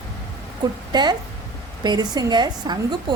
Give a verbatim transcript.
குட்டை பெருசுங்க சங்கு பூ